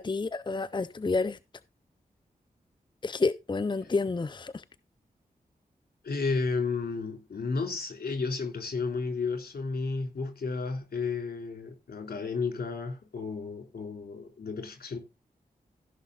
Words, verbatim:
ti a, a estudiar esto? Es que, bueno, no entiendo. Em, no sé, yo siempre he sido muy diverso en mis búsquedas eh, académicas o, o de perfección.